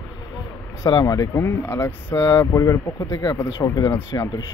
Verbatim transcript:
আসসালামু আলাইকুম। আলাক্সা পরিবারের পক্ষ থেকে আপনাদের সকলকে জানাচ্ছি আন্তরিক